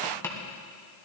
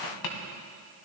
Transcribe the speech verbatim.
(no speech)